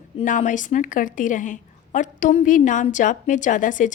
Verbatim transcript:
नाम स्मरण करती रहें और तुम भी नाम जाप में ज़्यादा से